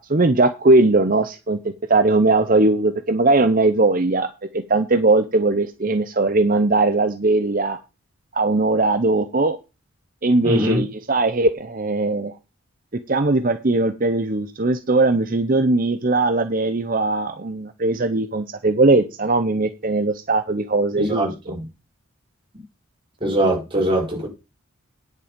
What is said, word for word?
secondo me già quello, no, si può interpretare come autoaiuto, perché magari non ne hai voglia, perché tante volte vorresti, che ne so, rimandare la sveglia a un'ora dopo, e invece Mhm. dici, sai che eh, cerchiamo di partire col piede giusto, quest'ora invece di dormirla la dedico a una presa di consapevolezza, no? Mi mette nello stato di cose giusto. Esatto, esatto, esatto.